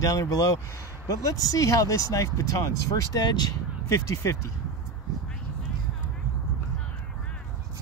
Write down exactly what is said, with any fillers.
down there below. But let's see how this knife batons. First edge, fifty fifty.